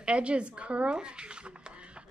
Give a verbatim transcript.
edges curl.